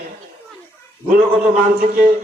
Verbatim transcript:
গুণগত মান থেকে